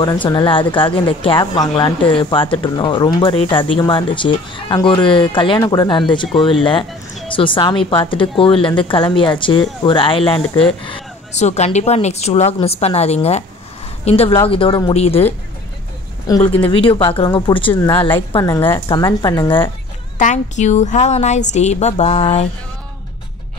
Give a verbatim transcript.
போகிறேன்னு சொன்னால அதுக்காக இந்த கேப் வாங்கலான்ட்டு பார்த்துட்டு இருந்தோம். ரொம்ப ரேட் அதிகமாக இருந்துச்சு. அங்கே ஒரு கல்யாணம் கூட நடந்துச்சு கோவிலில். ஸோ சாமி பார்த்துட்டு கோவில்லேருந்து கிளம்பியாச்சு ஒரு ஐலாண்டுக்கு. ஸோ கண்டிப்பாக நெக்ஸ்ட் விலாக் மிஸ் பண்ணாதீங்க. இந்த விலாக் இதோட முடியுது. உங்களுக்கு இந்த வீடியோ பார்க்குறவங்க பிடிச்சிருந்தா லைக் பண்ணுங்கள், கமெண்ட் பண்ணுங்கள். Thank you. Have a nice day. Bye bye.